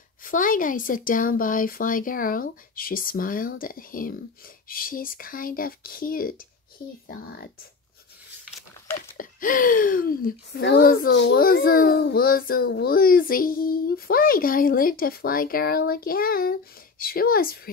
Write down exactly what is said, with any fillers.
Fly Guy sat down by Fly Girl. She smiled at him. She's kind of cute, he thought. Wuzzle, wuzzle, wuzzle, woozy. Fly Guy looked at Fly Girl again. She was